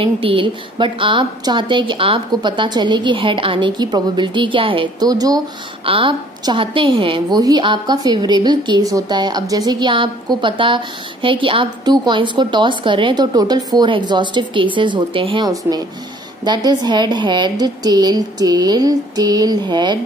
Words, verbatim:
And tell, but आप चाहते हैं कि आपको पता चले कि हेड आने की प्रोबेबिलिटी क्या है, तो जो आप चाहते हैं वही आपका फेवरेबल केस होता है। अब जैसे कि आपको पता है कि आप टू कॉइन्स को टॉस कर रहे हैं तो टोटल फोर एग्जॉस्टिव केसेस होते हैं उसमें, that is head head, tell tell, tail head,